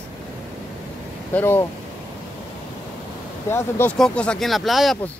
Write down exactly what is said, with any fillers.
Pero, ¿qué hacen dos cocos aquí en la playa? Pues